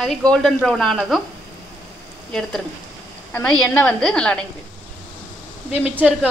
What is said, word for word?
அது golden brown ஆனதும் எடுத்துருங்க. அது மாதிரி எண்ணெய் வந்து நல்லா அடங்கி போயிடும். இப்படியே மிச்சம் இருக்க